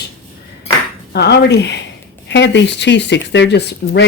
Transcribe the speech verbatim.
I already had these cheese sticks. They're just regular.